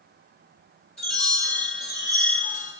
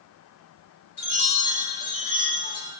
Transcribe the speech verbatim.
(no speech)